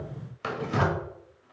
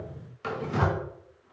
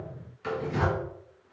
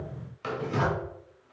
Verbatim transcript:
(no speech)